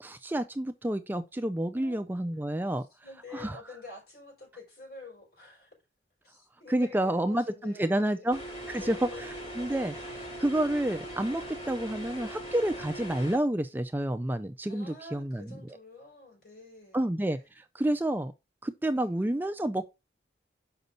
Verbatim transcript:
굳이 아침부터 이렇게 억지로 먹이려고 한 거예요. 어 네. 어 근데 아침부터 백숙을 뭐 굉장히 그니까 엄마도 참 대단하신데요. 네. 대단하죠? 그죠? 근데 그거를 안 먹겠다고 하면은 학교를 가지 말라고 그랬어요 저희 엄마는. 지금도 아 그 기억나는데. 정도로요? 네. 어 네. 그래서 그때 막 울면서 먹